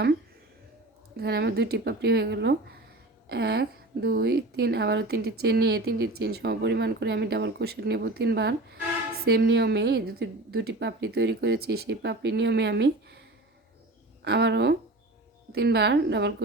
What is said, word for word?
এখানে আমার দুইটি পাপড়ি হয়ে গেল, এক দুই তিন, আবারও তিনটি চেন নিয়ে তিনটি চেন সমপরিমাণ করে আমি ডাবল ক্রোশেট নেব তিনবার। সেম নিয়মে দুটি দুটি পাপড়ি তৈরি করেছি, সেই পাপড়ি নিয়মে আমি আবারও তিনবার ডাবল